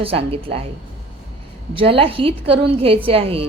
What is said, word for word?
सांगितलं आहे. ज्याला हित करून घ्यायचे आहे